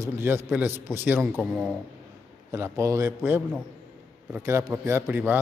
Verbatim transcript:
Ya después les pusieron como el apodo de pueblo, pero que era propiedad privada.